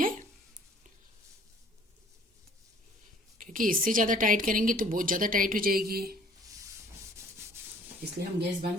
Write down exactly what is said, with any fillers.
क्योंकि इससे ज़्यादा टाइट करेंगे तो बहुत ज़्यादा टाइट हो जाएगी, इसलिए हम गैस बंद